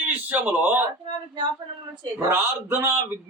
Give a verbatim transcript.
విషయంలో ప్రార్థన